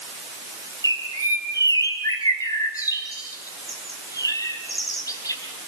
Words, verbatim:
(no speech)